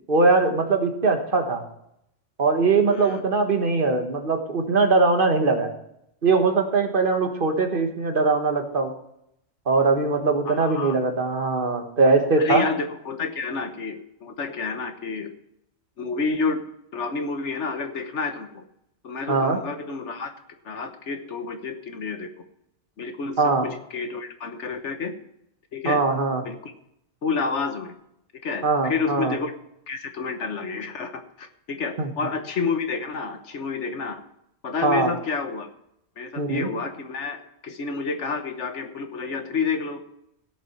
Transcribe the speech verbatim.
वो यार मतलब इससे अच्छा था। और ये मतलब उतना भी नहीं है, मतलब उतना डरावना नहीं लगा है। ये हो सकता है कि पहले हम लोग छोटे थे इसलिए डरावना लगता हो, और अभी मतलब उतना भी नहीं हाँ। लगा था। हाँ तो ऐसे नहीं था। यार देखो, होता क्या है ना कि होता क्या है ना कि मूवी जो डरावनी मूवी है ना, अगर देखना है तुमको तो मैं तो हाँ कहूंगा कि तुम रात रात के दो बजे तीन बजे देखो। बिल्कुल सब कुछ हाँ गेट वेट बंद कर करके, ठीक है, हाँ हाँ बिल्कुल फुल आवाज में, ठीक है, हाँ फिर उसमें हाँ देखो कैसे तुम्हें डर लगेगा। ठीक है। और अच्छी मूवी देखना, अच्छी मूवी देखना। पता है मेरे साथ हाँ क्या हुआ? मेरे साथ ये हम्म हुआ कि मैं, किसी ने मुझे कहा कि जाके भूल भुलैया थ्री देख लो।